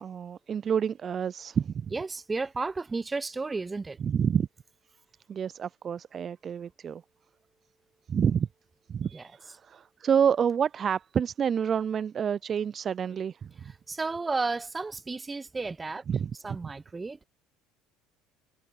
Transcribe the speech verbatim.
uh, including us. Yes, we are part of nature's story, isn't it? Yes, of course, I agree with you. Yes. So, uh, what happens in the environment uh, change suddenly? So, uh, some species they adapt, some migrate,